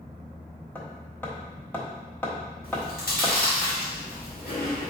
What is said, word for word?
(no speech)